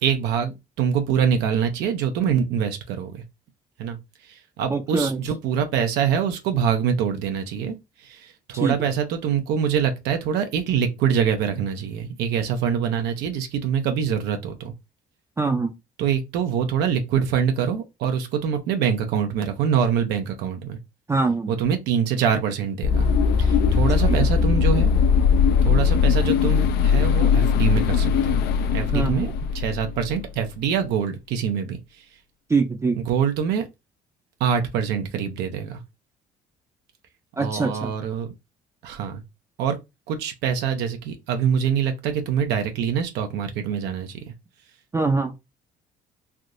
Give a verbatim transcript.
एक भाग तुमको पूरा निकालना चाहिए जो तुम इन्वेस्ट करोगे, है ना। अब ओके उस भाई। जो पूरा पैसा है उसको भाग में तोड़ देना चाहिए। थोड़ा ठीक है। पैसा तो तुमको, मुझे लगता है, थोड़ा एक लिक्विड जगह पे रखना चाहिए, एक ऐसा फंड बनाना चाहिए जिसकी तुम्हें कभी ज़रूरत हो तो। हाँ हाँ। तो एक तो वो थोड़ा लिक्विड फंड करो, और उसको तुम अपने बैंक अकाउंट में रखो, नॉर्मल बैंक अकाउंट में। हाँ वो हाँ। तुम्हें तीन से चार परसेंट देगा। थोड़ा सा पैसा तुम जो है थोड़ा सा पैसा जो तुम है वो एफडी में कर सकते हो। एफडी हाँ तुम्हें हाँ। छः सात परसेंट, एफडी या गोल्ड किसी में भी। ठीक है ठीक है। गोल्ड तुम्हें आठ परसेंट करीब दे देगा। अच्छा अच्छा। और हाँ, और कुछ पैसा, जैसे कि अभी मुझे नहीं लगता कि तुम्हें डायरेक्टली ना स्टॉक मार्केट में जाना चाहिए। हाँ हाँ।